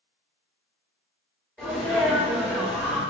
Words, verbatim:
(no speech)